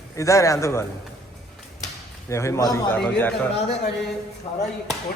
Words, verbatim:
ਇਹਦਾ ਰਹਿਣ ਦੋ ਗੱਲ ਦੇਖੋ ਜੀ ਮਾਰੀ ਕਰਨਾ ਚੈੱਕ ਅਜੇ ਸਾਰਾ ਹੀ